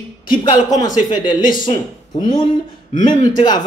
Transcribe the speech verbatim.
qui pral commencer faire des leçons pour moun même travail